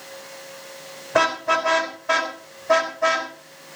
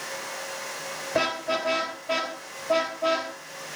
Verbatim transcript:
(no speech)